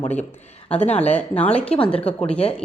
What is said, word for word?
முடியும். அதனால் நாளைக்கு வந்திருக்கக்கூடிய